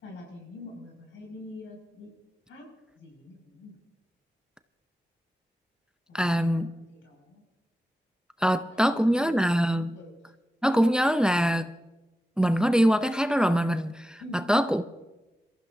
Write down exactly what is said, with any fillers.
Đà Lạt thì như mọi người còn hay đi đi thác gì nhỉ? À, ờ, tớ cũng nhớ là tớ cũng nhớ là mình có đi qua cái thác đó rồi mà mình mà tớ cũng